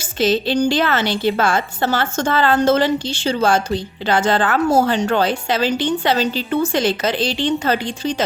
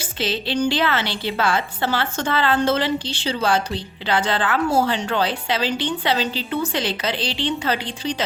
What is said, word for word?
के इंडिया आने के बाद समाज सुधार आंदोलन की शुरुआत हुई। राजा राम मोहन रॉय सत्रह सौ बहत्तर से लेकर अठारह सौ तैंतीस तक